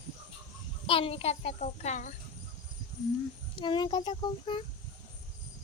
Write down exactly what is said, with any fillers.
এমনি কথা কোকা এমনি কথা কোকা